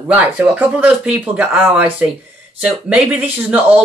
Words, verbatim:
Right, so a couple of those people go, oh, I see. So maybe this is not all